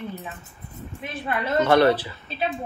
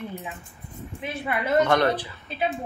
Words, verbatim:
নিলাম, বেশ ভালো হয়েছে। ভালো হয়েছে এটা।